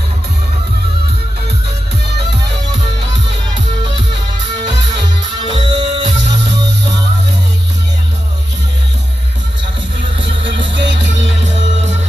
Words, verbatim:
(no speech)